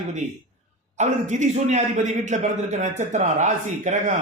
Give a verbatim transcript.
அவனுக்கு திதி சூன்யாதிபதி வீட்டில் பிறந்திருக்கிற நட்சத்திரம், ராசி, கிரகம்